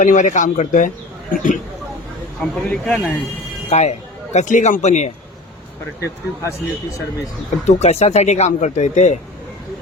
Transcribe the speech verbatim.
कंपनीमध्ये काम करतोय. कंपनी काय नाही. काय कसली कंपनी आहे? Protective facility service. पण तू कशासाठी काम करतोय ते?